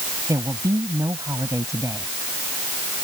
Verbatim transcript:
There will be no holiday today.